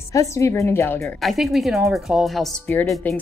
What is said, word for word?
has to be Brendan Gallagher. I think we can all recall how spirited things